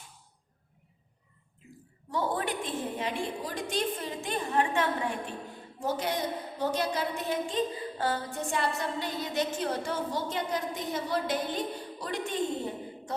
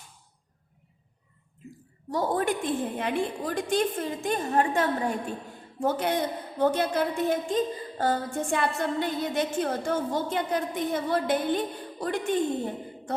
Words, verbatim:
वो उड़ती है, यानी उड़ती फिरती हरदम रहती। वो क्या वो क्या करती है कि जैसे आप सबने ये देखी हो तो वो क्या करती है, वो डेली उड़ती ही है।